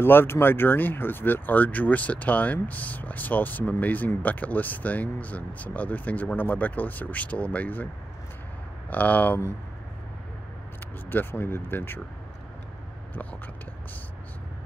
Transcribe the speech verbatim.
I loved my journey. It was a bit arduous at times. I saw some amazing bucket list things and some other things that weren't on my bucket list that were still amazing. Um, it was definitely an adventure in all contexts.